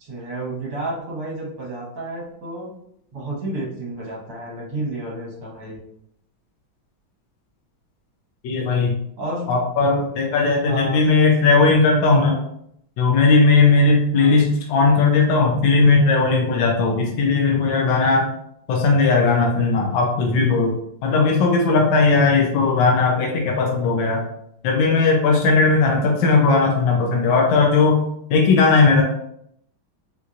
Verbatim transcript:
है और गिटार तो भाई जब बजाता है तो बहुत ही बेहतरीन बजाता है, अलग ही लेवल है उसका भाई। ये भाई। और आप पर देखा जाए तो जब भी मैं ट्रैवलिंग करता हूँ ना, जो मेरी मैं मेरी प्लेलिस्ट ऑन कर देता हूँ, फिर ही मैं ट्रैवलिंग को जाता हूँ। इसके लिए मेरे को यार गाना पसंद है यार, गाना सुनना। आप कुछ भी बोलो, मतलब किसको किसको लगता है यार इसको गाना कैसे क्या पसंद हो गया। जब भी मैं फर्स्ट स्टैंडर्ड में था ना, तब से मेरे को गाना सुनना पसंद है। और तो और जो एक ही गाना है मेरा